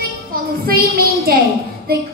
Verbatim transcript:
For the three main days, the